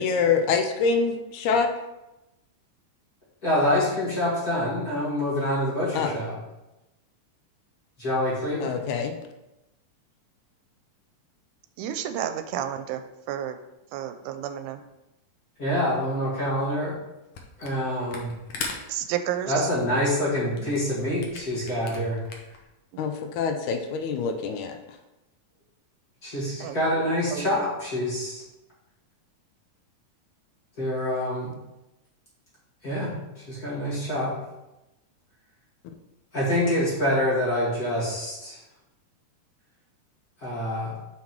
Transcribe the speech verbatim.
your ice cream shop? Yeah, the ice cream shop's done. Now I'm moving on to the butcher oh. shop. Jolly Cleaver. Okay. You should have a calendar for, for the Limino. Yeah, Limino calendar. Um, Stickers. That's a nice looking piece of meat she's got here. Oh, for God's sakes, what are you looking at? She's got a nice chop. She's, they're, um, yeah, she's got a nice chop. I think it's better that I just, uh,